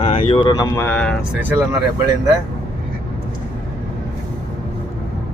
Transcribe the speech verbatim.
ಇವರು ನಮ್ಮ ಶ್ರೀಶೈಲ ಅನ್ನೋರು ಹೆಬ್ಬಳ್ಳಿಯಿಂದ